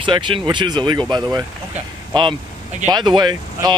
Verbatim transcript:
section, which is illegal, by the way. Okay. Um, Again, by the way, uh,